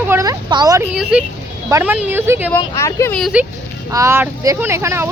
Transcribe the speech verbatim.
করবে power music, Barman music এবং আর কে music. আর দেখুন এখানে